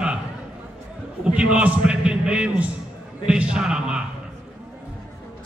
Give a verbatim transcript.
o que nós pretendemos deixar a marca.